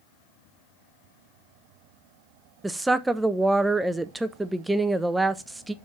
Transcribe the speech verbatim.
The suck of the water as it took the beginning of the last steep